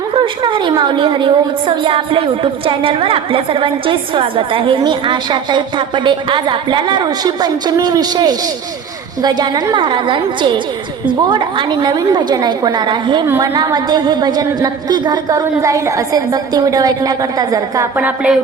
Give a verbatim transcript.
कृष्ण हरी माऊली हरी ओम उत्सव या आपल्या यूट्यूब चॅनलवर आपल्या सर्वांचे स्वागत आहे। मी आशाताई थापडे। आज आपल्याला ऋषी पंचमी विशेष गजानन महाराजांचे गोड आणि नवीन भजन ऐकवणार आहे। मनामध्ये हे भजन नक्की घर करून जाईल। असेच भक्ती व्हिडिओ ऐकण्याकरता जर का आपण आपल्या